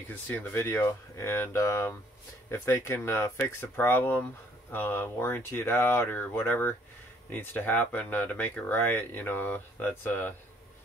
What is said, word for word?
you can see in the video, and um, if they can uh, fix the problem, uh, warranty it out or whatever needs to happen uh, to make it right, you know, that's a